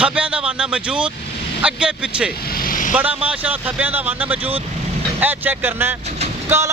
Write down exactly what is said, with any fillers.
ਥੱਬਿਆਂ ਦਾ wanna ਮੌਜੂਦ, ਅੱਗੇ ਪਿੱਛੇ ਬੜਾ ਮਾਸ਼ਾਅੱਲਾ ਥੱਬਿਆਂ ਦਾ ਵਾਨਾ ਮੌਜੂਦ। ਇਹ ਚੈੱਕ ਕਰਨਾ ਹੈ।